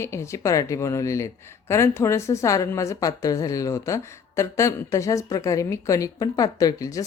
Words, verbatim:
ह्याची पराठी बनवलेली आहेत. कारण थोडंसं सारण माझं पातळ झालेलं होतं, तर त तशाच प्रकारे मी कणिक पण पातळ केली. जस्ट